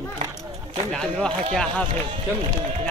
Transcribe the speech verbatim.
كم روحك يا حافظ؟ كم